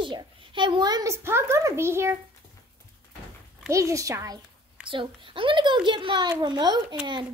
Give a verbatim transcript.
here. Hey, William, is Pug gonna be here? He's just shy. So I'm gonna go get my remote and